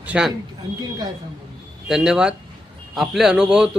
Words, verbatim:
छान. आणखीन काय सांगू? धन्यवाद. आपले अनुभव